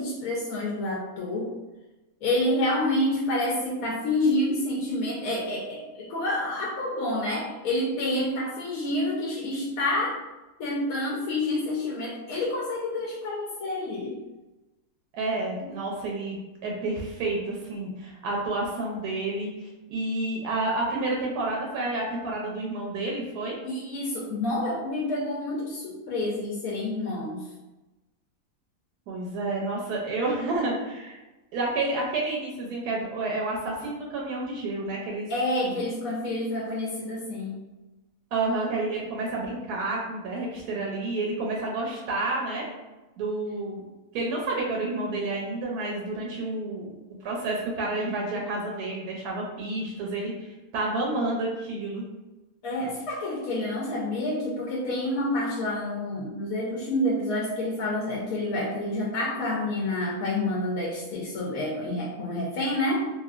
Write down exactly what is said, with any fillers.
expressões do ator, ele realmente parece que tá fingindo sentimento, é, é, é como é um ator bom, né? Ele tem, ele tá fingindo que está tentando fingir sentimento, ele consegue transparecer ali. É, nossa, ele é perfeito, assim, a atuação dele. E a, a primeira temporada foi a, a temporada do irmão dele, foi? E isso, não, me pegou muito de surpresa eles serem irmãos. Pois é, nossa, eu. Aquele, aquele iniciozinho que é, é o assassino do caminhão de gelo, né? Que eles, É, que eles, quando ele foi conhecido assim. aham, que aí ele começa a brincar com o Dexter ali, ele começa a gostar, né? Do. Que ele não sabia que era o irmão dele ainda, mas durante o, o processo que o cara invadia a casa dele, deixava pistas, ele tava amando aquilo. É, será que ele, que ele não sabia que porque tem uma parte lá no- nos últimos episódios que ele fala assim, que ele vai, que ele já tá com a menina, com a irmã do Dexter sob, é, com, com refém, né?